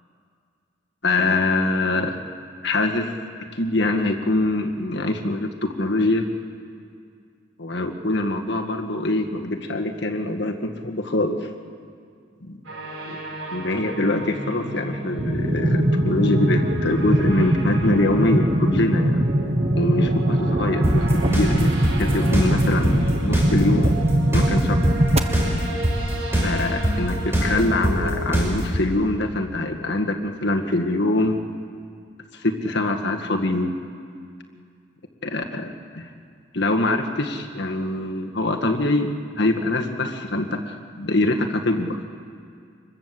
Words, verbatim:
آه حاسس أكيد يعني هيكون إني أعيش من غير تكنولوجيا، وهيكون الموضوع برضه إيه، ما أكدبش عليك يعني الموضوع هيكون صعب خالص. إن هي دلوقتي خلاص يعني إحنا التكنولوجيا دي بقت جزء من حياتنا اليومية كلنا يعني، ومش بس صغير، بس كبير. كانت يكون مثلا نص اليوم ما كانش أكتر. فإنك تتخلى عن عن نص اليوم ده، فأنت هيبقى عندك مثلا في اليوم ست سبع ساعات فاضيين. آه، لو ما عرفتش يعني، هو طبيعي هيبقى ناس بس، فأنت دايرتك هتكبر.